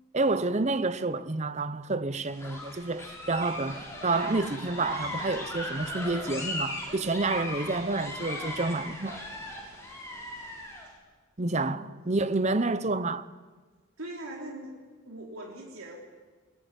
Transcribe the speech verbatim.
哎，我觉得那个是我印象当中特别深的一个，就是然后等到那几天晚上，不还有一些什么春节节目嘛，就全家人围在那儿就就蒸馒头。你想，你你们那儿做吗？对呀、那我我理解，